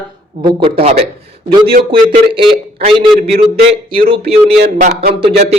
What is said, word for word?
ভোগ করতে হবে। যদিও কুয়েতের এই আইনের বিরুদ্ধে ইউরোপ ইউনিয়ন বা আন্তর্জাতিক